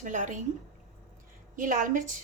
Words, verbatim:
मिला रही हूँ। ये लाल मिर्च